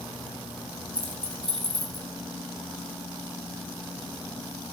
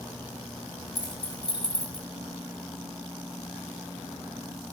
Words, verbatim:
(no speech)